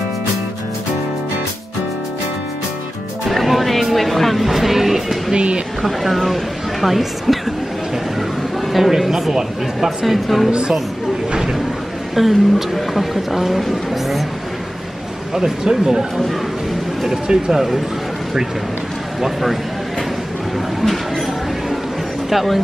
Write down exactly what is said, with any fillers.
Good morning, we've come to the crocodile place. There oh, is another one. He's basking in the sun. And crocodiles. Oh, there's two more. Yeah, there's two turtles. Three turtles. What three? That one's